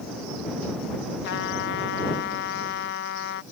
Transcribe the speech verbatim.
(no speech)